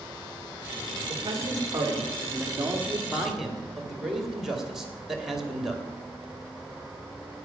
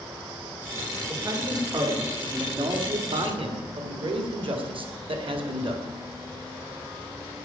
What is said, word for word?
The pessimist argument can be acknowledgement by him of the greatest injustice that has been done.